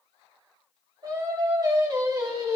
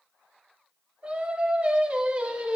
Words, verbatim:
(no speech)